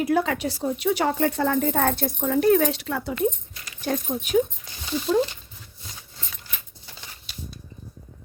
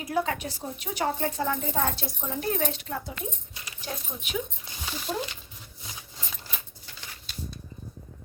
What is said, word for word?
వీటిలో కట్ చేసుకోవచ్చు. చాక్లెట్స్ అలాంటివి తయారు చేసుకోవాలంటే ఈ వేస్ట్ క్లాత్ తోటి చేసుకోవచ్చు. ఇప్పుడు